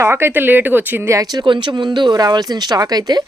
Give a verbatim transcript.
Stock అయితే లేట్గా వచ్చింది. యాక్చువల్లీ కొంచెం ముందు రావాల్సిన స్టాక్ అయితే